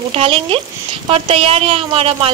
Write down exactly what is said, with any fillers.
उठा लेंगे और तैयार है हमारा माल